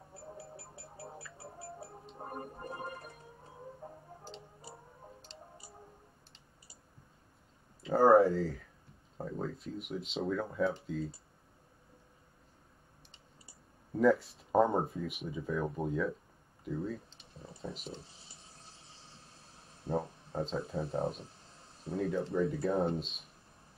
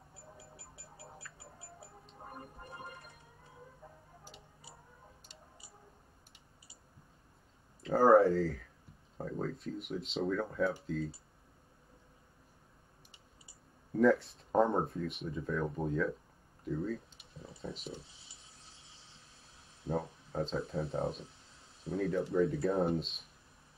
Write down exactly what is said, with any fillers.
Alrighty, lightweight fuselage, so we don't have the next armored fuselage available yet, do we? I don't think so. No, that's at ten thousand. So we need to upgrade the guns